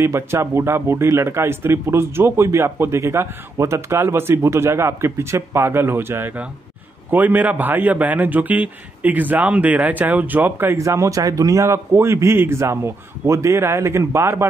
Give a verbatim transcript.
बच्चा, बूढ़ा, बूढ़ी, लड़का, स्त्री, पुरुष, जो कोई भी आपको देखेगा वो तत्काल वशीभूत हो जाएगा, आपके पीछे पागल हो जाएगा। कोई मेरा भाई या बहन है जो कि एग्जाम दे रहा है, चाहे वो जॉब का एग्जाम हो, चाहे दुनिया का कोई भी एग्जाम हो, वो दे रहा है, लेकिन बार बार